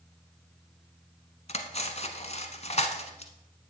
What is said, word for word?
(no speech)